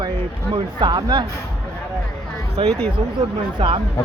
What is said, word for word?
ไปหมื่นสามนะสถิติสูงสุดหมื่นสาม